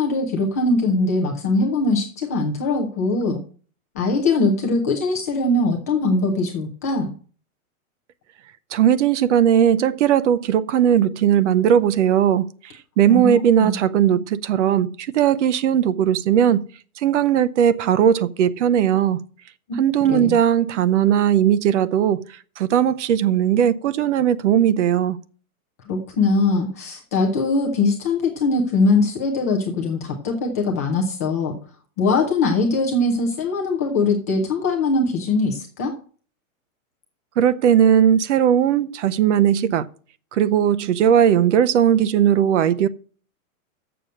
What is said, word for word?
를 기록하는 게 근데 막상 해보면 쉽지가 않더라고. 아이디어 노트를 꾸준히 쓰려면 어떤 방법이 좋을까? 정해진 시간에 짧게라도 기록하는 루틴을 만들어 보세요. 메모 어, 앱이나 작은 노트처럼 휴대하기 쉬운 도구를 쓰면 생각날 때 바로 적기에 편해요. 한두 그래. 문장 단어나 이미지라도 부담 없이 적는 게 꾸준함에 도움이 돼요. 그렇구나. 나도 비슷한 패턴의 글만 쓰게 돼가지고 좀 답답할 때가 많았어. 모아둔 아이디어 중에서 쓸만한 걸 고를 때 참고할 만한 기준이 있을까? 그럴 때는 새로움, 자신만의 시각, 그리고 주제와의 연결성을 기준으로 아이디어